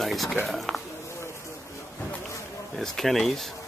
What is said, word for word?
Nice car. There's Kenny's.